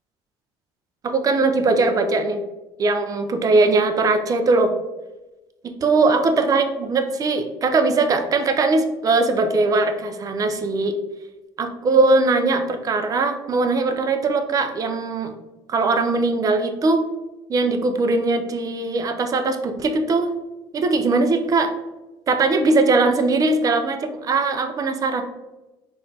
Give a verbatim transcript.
Aku kan lagi baca-baca nih, yang budayanya Toraja itu loh. Itu aku tertarik banget sih. Kakak bisa kak? Kan kakak nih eh, sebagai warga sana sih. Aku nanya perkara, mau nanya perkara itu loh kak, yang kalau orang meninggal itu, yang dikuburinnya di atas-atas bukit itu, itu kayak gimana sih kak? Katanya bisa jalan sendiri segala macam. Ah, aku penasaran.